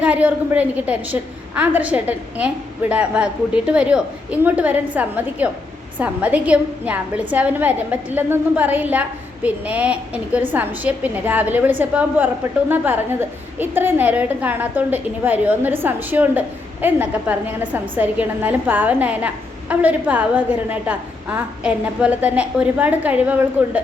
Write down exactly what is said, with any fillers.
കാര്യം ഓർക്കുമ്പോഴേ എനിക്ക് ടെൻഷൻ. ആദർശേട്ടൻ ഏ വിടാ കൂട്ടിയിട്ട് വരുമോ? ഇങ്ങോട്ട് വരാൻ സമ്മതിക്കോ? സമ്മതിക്കും. ഞാൻ വിളിച്ചാൽ അവന് വരാൻ പറ്റില്ലെന്നൊന്നും പറയില്ല. പിന്നെ എനിക്കൊരു സംശയം. പിന്നെ രാവിലെ വിളിച്ചപ്പോൾ അവൻ പുറപ്പെട്ടു എന്നാണ് പറഞ്ഞത്. ഇത്രയും നേരമായിട്ട് കാണാത്തതുകൊണ്ട് ഇനി വരുമോ എന്നൊരു സംശയമുണ്ട് എന്നൊക്കെ പറഞ്ഞ് അങ്ങനെ സംസാരിക്കണം. എന്നാലും പാവൻ നയന, അവളൊരു പാവകരണേട്ടാ. ആ എന്നെപ്പോലെ തന്നെ ഒരുപാട് കഴിവ് അവൾക്കുണ്ട്.